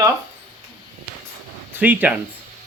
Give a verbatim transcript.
of three turns.